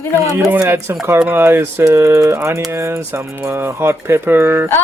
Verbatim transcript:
You don't, you don't want to add some caramelized uh, onions, some uh, hot pepper.